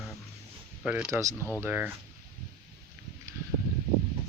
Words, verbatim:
um, but it doesn't hold air.